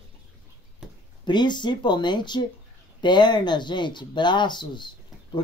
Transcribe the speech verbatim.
Principalmente pernas, gente, braços.